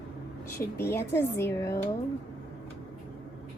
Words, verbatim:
should be at a zero.